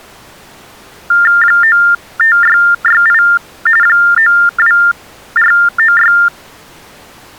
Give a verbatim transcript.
(no speech)